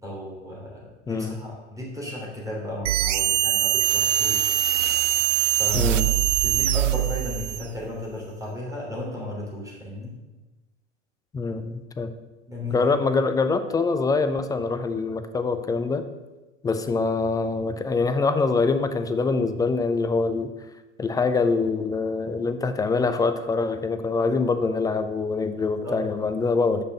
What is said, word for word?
أو دي إمم. بصراحة دي بتشرح الكتاب بقى ما بتعوّض يعني ما بتشرحهوش. إمم. فتدّيك أكبر فايدة من الكتاب تقريبًا تقدر تطلع بيها لو أنت ما قريتهوش، فاهمني؟ إمم، فاهم. جميل. جر ما جر جرّبت وأنا صغير مثلًا أروح المكتبة والكلام ده، بس ما ما ك يعني إحنا وإحنا صغيرين ما كانش ده بالنسبة لنا يعني اللي هو ال الحاجة ال اللي أنت هتعملها في وقت فراغك يعني، كنا بنبقى عايزين برضه نلعب ونجري وبتاع، بالضبط. كان عندنا power.